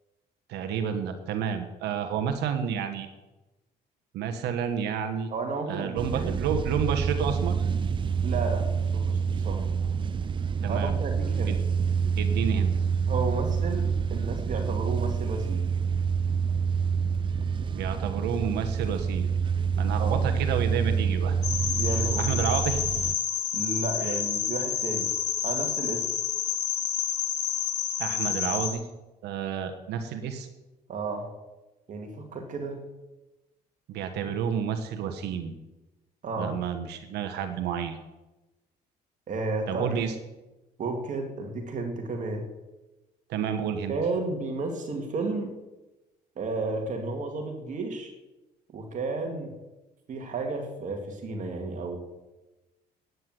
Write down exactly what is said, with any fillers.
تقريبا لا. تمام. آه هو مثلا يعني مثلا يعني هو انا ممكن آه لون ب... اديك. لون لون بشرته اسمر. لا، مش صعب. انا ممكن تمام. اديك هنا. اد- اديني هنا. هو ممثل، الناس بيعتبروه ممثل وسيم. بيعتبروه ممثل وسيم. انا اه، هخبطها كده وزي ما تيجي بقى. يعني احمد اوكي. العوضي. لا، يعني في واحد تاني على نفس الاسم. احمد العوضي. آه نفس الاسم. اه، يعني فكر كده. بيعتبروه ممثل وسيم. لا، اه. ما مش في دماغي حد معين. آه، طب قول لي طيب. اسم. ممكن اديك هنت كمان. تمام، قول هنت. كان بيمثل فيلم. آه كان هو ضابط جيش. وكان في حاجة في في سينا يعني، أو